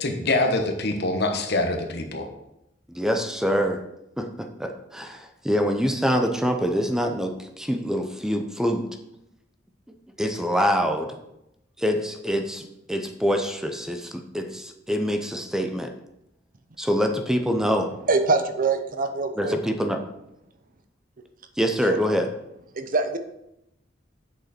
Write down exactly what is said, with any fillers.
to gather the people, not scatter the people. Yes, sir. Yeah, when you sound the trumpet, it's not no cute little flute. It's loud. It's it's it's boisterous. It's it's it makes a statement. So let the people know. Hey, Pastor Greg, can I real quick? Let the people know. Yes, sir. Go ahead. Exactly.